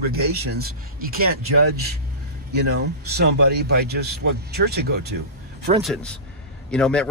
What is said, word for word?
congregations, you can't judge, you know, somebody by just what church they go to. For instance, you know, Mitt